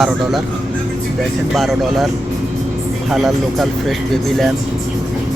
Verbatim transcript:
বারো ডলার। দেখেন বারো ডলার হালাল লোকাল ফ্রেশ বেবি ল্যাম্প।